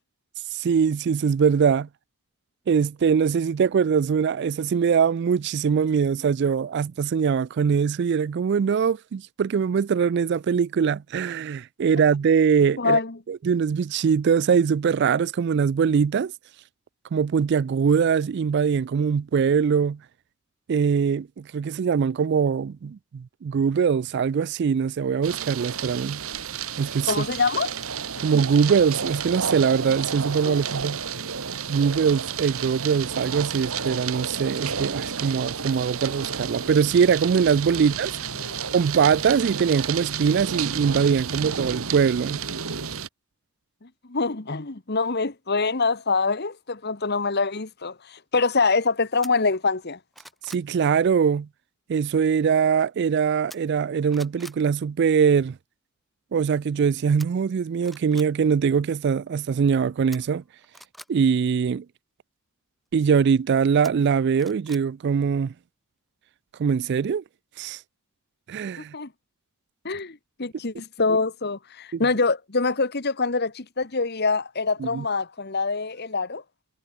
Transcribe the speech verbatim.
Sí, sí, eso es verdad. Este, no sé si te acuerdas una, esa sí me daba muchísimo miedo, o sea, yo hasta soñaba con eso y era como, no, ¿por qué me mostraron esa película? Era de, era ¿Cuál? de unos bichitos ahí súper raros, como unas bolitas, como puntiagudas, invadían como un pueblo, eh, creo que se llaman como Googles, algo así, no sé, voy a buscarla, espérame. Es que ¿Cómo se llama? como Googles, es que no sé, la verdad, soy súper malo para Googles, eh, Googles, algo así, espera, no sé, es que, ay, ¿cómo, cómo hago para buscarla? Pero sí, era como unas bolitas con patas y tenían como espinas y invadían como todo el pueblo. No me suena, ¿sabes? De pronto no me la he visto. Pero, o sea, esa te traumó en la infancia. Sí, claro, eso era, era, era, era una película súper, o sea, que yo decía, no, Dios mío, qué miedo, que no te digo que hasta, hasta soñaba con eso. Y, y ya ahorita la, la veo y yo digo como, ¿como en serio? Qué chistoso. No, yo, yo me acuerdo que yo cuando era chiquita yo iba, era traumada con la de El Aro.